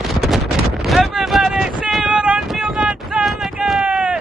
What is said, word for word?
Everybody say